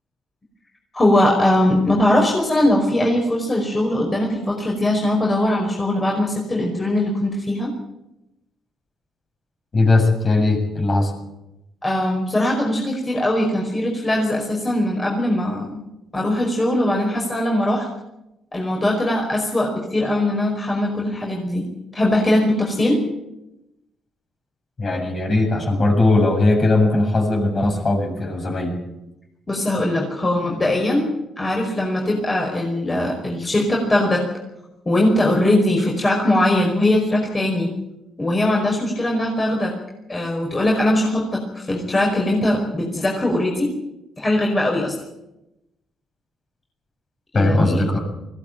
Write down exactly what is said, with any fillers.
هو آمم، ما تعرفش مثلًا لو في أي فرصة للشغل قدامك الفترة دي عشان أنا بادوّر على شغل بعد ما سِبت الintern اللي كنت فيها؟ إيه ده سِبتيها ليه؟ إيه اللي حصل؟ آمم، بصراحة كانت مشاكل كتير أوي، كان في red flags أساسًا من قبل ما ما أروح الشغل، وبعدين حاسة إن أنا لمّا رُحت الموضوع طلع أسوأ بكتير أوي من إن أنا أتحمّل كل الحاجات دي. تحب أحكي لك بالتفصيل؟ يعني يا ريت عشان برضه لو هي كده ممكن أحذّر منها أصحابي وكده وزمايلي. بُص هاقول لك، هو مبدئيًا عارف لمّا تبقى ال الشركة بتاخدك وأنت already في track معيّن وهي track تاني، وهي ما عندهاش مشكلة إنها تاخدك آآ وتقول لك أنا مش هاحطك في الtrack اللي أنت بتذاكره already، دي حاجة غريبة أوي أصلًا. فاهم قصدِك يعني آه.